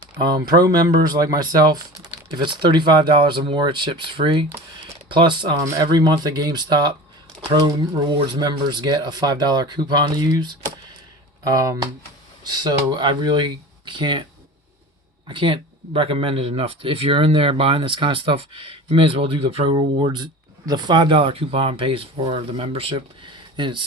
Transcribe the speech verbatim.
Um, pro members like myself, if it's thirty-five dollars or more, it ships free. Plus, um, every month at GameStop, Pro Rewards members get a five dollar coupon to use. Um, so I really can't, I can't recommend it enough. If you're in there buying this kind of stuff, you may as well do the Pro Rewards. The five dollar coupon pays for the membership in itself.